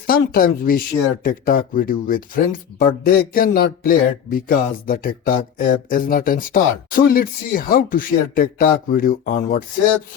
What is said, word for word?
Sometimes we share TikTok video with friends, but they cannot play it because the TikTok app is not installed. So let's see how to share TikTok video on WhatsApp.